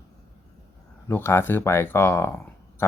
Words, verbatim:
ลูกค้าซื้อไปก็